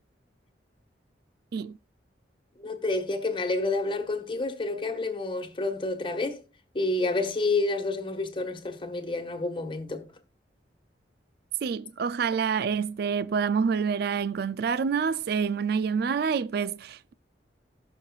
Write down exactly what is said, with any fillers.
Y No te decía que me alegro de hablar contigo, espero que hablemos pronto otra vez y a ver si las dos hemos visto a nuestra familia en algún momento. sí, ojalá este, podamos volver a encontrarnos en una llamada y pues